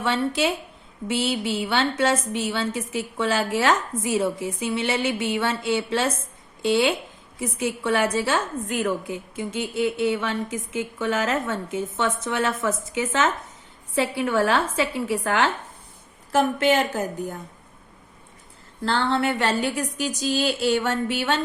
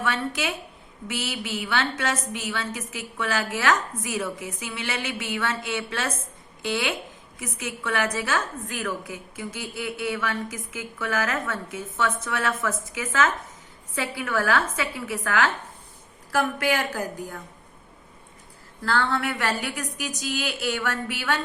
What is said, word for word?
One के, B B one plus B one किसके equal आ गया, जीरो के। सिमिलरली बी वन ए प्लस ए किसके इक्वल आ जाएगा, जीरो के, क्योंकि ए ए वन किसके इक्वल आ रहा है, वन के। फर्स्ट वाला फर्स्ट के साथ, सेकंड वाला सेकंड के साथ कंपेयर कर दिया। ना हमें वैल्यू किसकी चाहिए, ए वन बी वन